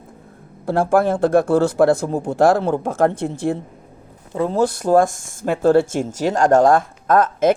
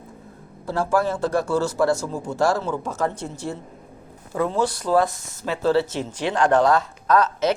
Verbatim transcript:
Penampang yang tegak lurus pada sumbu putar merupakan cincin. Rumus luas metode cincin adalah A